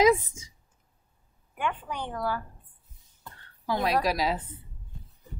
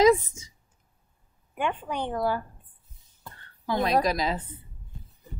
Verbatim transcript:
Definitely looks. Oh my look. goodness.